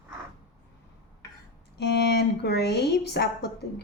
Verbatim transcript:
And grapes. I'll put the